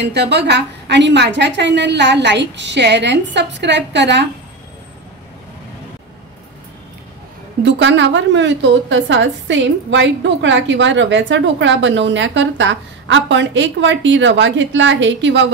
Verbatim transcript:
बघा आणि माझ्या चॅनलला लाईक शेअर अँड सबस्क्राईब करा। दुकानावर मिळतो तसाच सेम व्हाईट ढोकळा किंवा रव्याचा ढोकळा बनवण्याकरता आपण एक वाटी रवा घेतला आहे किंवा